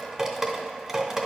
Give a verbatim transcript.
(no speech)